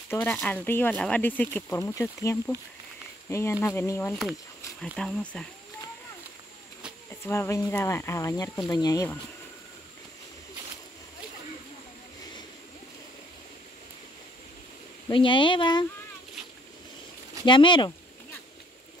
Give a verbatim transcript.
Dora al río a lavar. Dice que por mucho tiempo ella no ha venido al río. Ahorita vamos a... se va a venir a, ba a bañar con doña Eva. Doña Eva. Llamero.